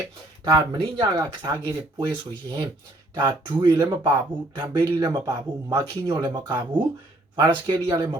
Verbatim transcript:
ဒါမင်းညကကစားခဲ့တဲ့ပွဲဆိုရင်ဒါဒူရီလည်းမပါဘူးဒမ်ဘေလီလည်းမပါဘူးမာကီညိုလည်းမကဘူးဗာရက်စကယ်လီယာလည်းမ